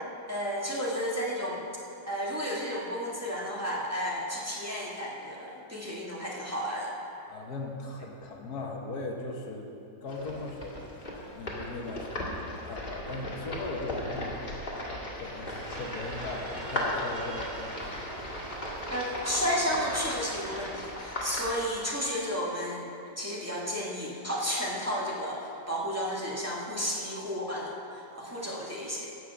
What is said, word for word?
呃，其实我觉得在这种呃，如果有这种公共资源的话，哎、呃，去体验一下这个冰雪运动还挺好玩的。啊，那很疼啊！我也就是高中的时候，那那段时间啊，然后之后就完全就别人那摔伤的确实是一个问题，所以初学者我们其实比较建议跑全套这个保护装置，像护膝、护腕、护肘这一些。